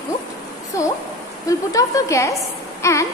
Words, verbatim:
So we'll put off the gas and